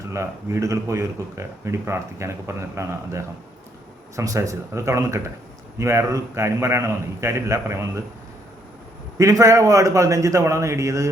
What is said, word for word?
ഉള്ള വീടുകളിൽ പോയവർക്കൊക്കെ വേണ്ടി പ്രാർത്ഥിക്കാനൊക്കെ പറഞ്ഞിട്ടാണ് അദ്ദേഹം സംസാരിച്ചത്. അതൊക്കെ അവിടെ നിൽക്കട്ടെ. ഇനി വേറൊരു കാര്യം പറയാനാണ് വന്നത്. ഈ കാര്യമില്ല പറയാൻ വന്നത്. ഫിലിംഫെയർ അവാർഡ് പതിനഞ്ച് തവണ നേടിയത്